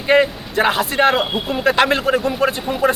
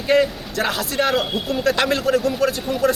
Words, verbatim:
যারা হাসিনার হুকুমকে তামিল করে গুম করেছে, খুন করেছে